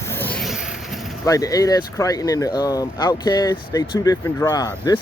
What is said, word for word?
like the eight S Crichton and the um, Outcast, they two different drives. This